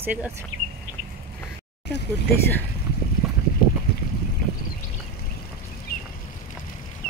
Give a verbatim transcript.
कुद्दैछ।